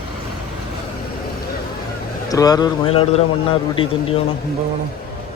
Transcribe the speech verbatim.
Thiruvarur, Mayiladuthurai, Mannargudi, Tindivanam, Kumbakonam,